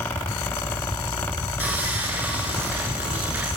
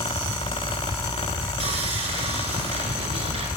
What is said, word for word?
(no speech)